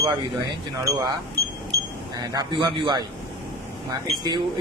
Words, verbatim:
သွားပြီဆိုရင်ကျွန်တော်တို့ကအဲဒါ P ဝမ်း P ဝါကြီး မှာ H K O